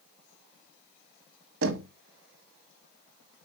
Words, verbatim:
(no speech)